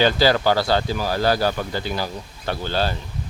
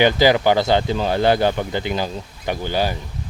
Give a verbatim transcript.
shelter para sa ating mga alaga pagdating ng tag-ulan.